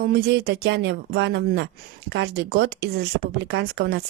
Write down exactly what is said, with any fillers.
В музее Татьяны Ивановны каждый год из республиканского национального